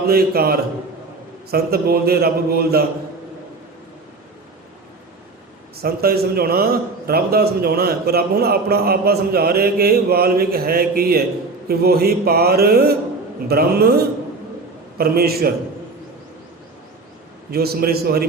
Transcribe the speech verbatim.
ਕਾਰ ਸੰਤ ਬੋਲਦੇ ਰੱਬ ਬੋਲਦਾ। ਸੰਤਾਂ ਇਹ ਸਮਝਾਉਣਾ ਰੱਬ ਦਾ ਸਮਝਾਉਣਾ ਹੈ, ਪਰ ਰੱਬ ਹੁਣ ਆਪਣਾ ਆਪਾ ਸਮਝਾ ਰਿਹਾ ਕਿ ਵਾਲਮੀਕ ਹੈ ਕੀ ਹੈ ਕਿ ਵਹੀ ਪਾਰ ਬ੍ਰਹਮ परमेश्वर जो स्मृति हरि